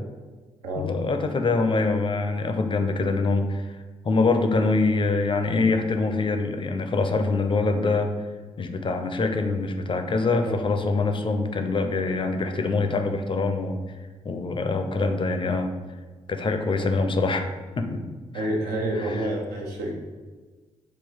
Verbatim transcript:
آه، أتفاداهم، أيوة، ما يعني أخد جنب كده، لأنهم هم برضو كانوا ي- يعني إيه يحترموا فيا ال- يعني خلاص عرفوا إن الولد ده مش بتاع مشاكل، مش بتاع كذا، فخلاص هم نفسهم كانوا لا بي- يعني بيحترموني، يتعاملوا باحترام و- و- والكلام ده يعني. اه كانت حاجة كويسة منهم بصراحة. هاي هاي والله أفضل شيء.